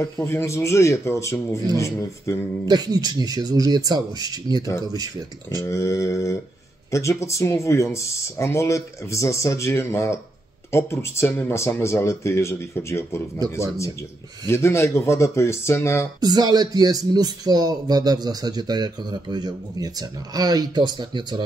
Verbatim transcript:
tak powiem, zużyje to, o czym mówiliśmy no, w tym... Technicznie się zużyje całość, nie tak. tylko wyświetlacz. E... Także podsumowując, AMOLED w zasadzie ma, oprócz ceny, ma same zalety, jeżeli chodzi o porównanie Dokładnie. z L C D. Jedyna jego wada to jest cena. Zalet jest mnóstwo, wada w zasadzie, tak jak Konrad powiedział, głównie cena. A i to ostatnio coraz